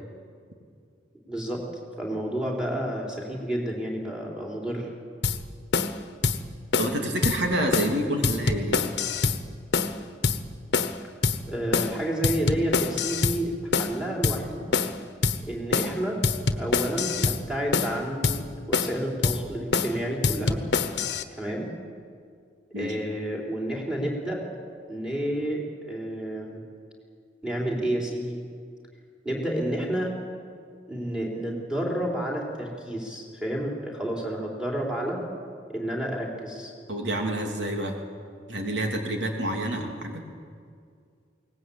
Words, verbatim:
بالضبط، فالموضوع بقى سخيف جدًا يعني بقى بقى مُضِر. طب أنت تفتكر حاجة زي دي يكون حلها إيه؟ آآ حاجة زي ديّة يا سيدي حلّها الوحيد إن إحنا أولًا نبتعد عن وسائل التواصل الاجتماعي كلّها، تمام، ماشي. آآ وإن إحنا نبدأ ن آآ نعمل إيه يا سيدي، نبدأ إن إحنا ن نتدرّب على التركيز، فاهم؟ خلاص أنا هاتدرّب على إن أنا أركّز. طب ودي عملها إزاي بقى؟ يعني دي ليها تدريبات معيّنة أو حاجة؟